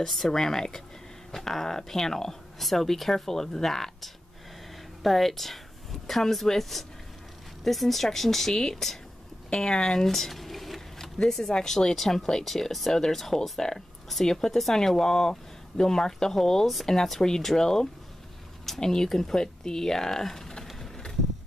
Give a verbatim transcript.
ceramic uh, panel, so be careful of that. But comes with this instruction sheet, and this is actually a template too, so there's holes there. So you'll put this on your wall, you'll mark the holes, and that's where you drill, and you can put the uh,